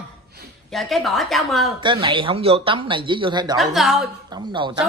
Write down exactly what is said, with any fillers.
Giờ cái bỏ cho mờ. Cái này không vô tắm, này chỉ vô thay đồ. Tắm rồi. Tắm đồ tắm.